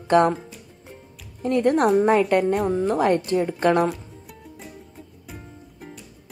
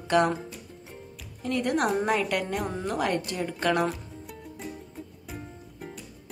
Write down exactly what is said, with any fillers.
എടുക്കാം. ഇനി ഇത് നന്നായിട്ട് തന്നെ ഒന്ന് വഴറ്റിയെടുക്കണം.